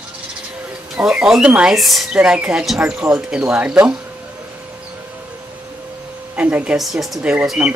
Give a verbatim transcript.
All, all the mice that I catch are called Eduardo. And I guess yesterday was number